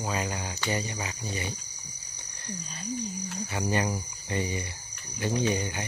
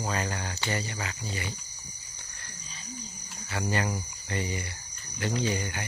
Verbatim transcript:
Ngoài là che da bạc như vậy, phạm nhân thì đứng về thấy